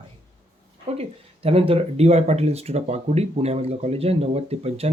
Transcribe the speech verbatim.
आहे. ओके. त्यानंतर D Y Patil institute of Akurdi पुण्यामधलं college आहे, नव्वद ते पंच्याण्णव